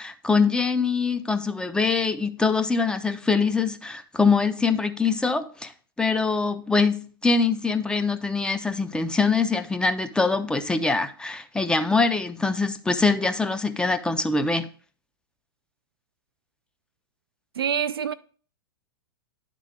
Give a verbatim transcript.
con Jenny, con su bebé y todos iban a ser felices como él siempre quiso, pero pues Jenny siempre no tenía esas intenciones y al final de todo pues ella, ella muere, entonces pues él ya solo se queda con su bebé. Sí, sí, me